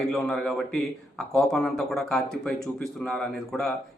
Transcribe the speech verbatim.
లో ఉన్నారు కాబట్టి ఆ కోపాన్నంతా కూడా కార్తీపై చూపిస్తున్నారు అనేది కూడా